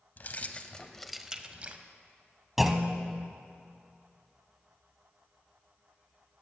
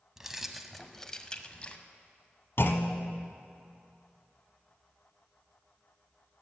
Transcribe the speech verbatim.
(no speech)